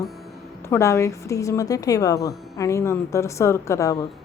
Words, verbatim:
थोडा वेळ फ्रीजमध्ये ठेवावं आणि नंतर सर्व करावं.